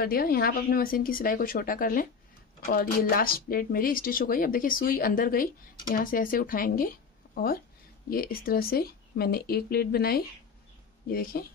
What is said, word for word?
कर दिया। यहाँ आप अपनी मशीन की सिलाई को छोटा कर लें और ये लास्ट प्लेट मेरी स्टिच हो गई। अब देखिए सुई अंदर गई, यहाँ से ऐसे उठाएंगे और ये इस तरह से मैंने एक प्लेट बनाई, ये देखें